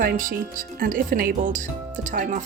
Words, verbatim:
timesheet, and if enabled, the time off